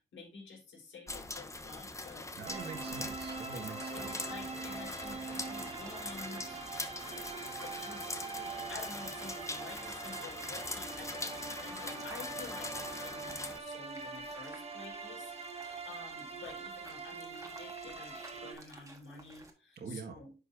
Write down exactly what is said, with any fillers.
Maybe just to save it this month or That would make sense. Definitely makes sense. like in a, in a, in a ruined, at least, I don't know if you would like a simple what kind of design, but I feel like it shouldn't have been sold in the first place. Um, but you know, I mean, we did get a good amount of money, Oh yeah. so